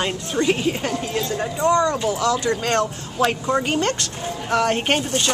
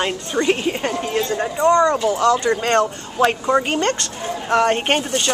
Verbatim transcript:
three, and he is an adorable altered male white corgi mix. Uh, he came to the show